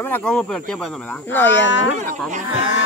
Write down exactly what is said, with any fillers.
Me la como, pero el tiempo no me da. No, ya no. No me la como.